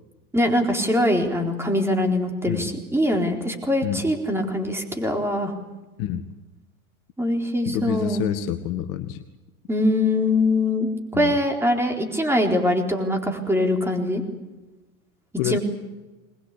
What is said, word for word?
ね、なんか白いあの紙皿に乗ってるし、うん。いいよね。私こういうチうん。ープな感じ好きだわ。うん。美味しビーズスライそスはこんな感じ。う。うーん。こうん。れ、あれ、一枚で割とお腹膨れる感じ？一、膨れ、